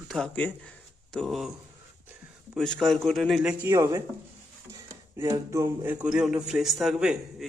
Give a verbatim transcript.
থাকে, তো পরিষ্কার করে নিলে কি হবে যে একদম অ্যাকোয়ারিয়ামটা ফ্রেশ থাকবে।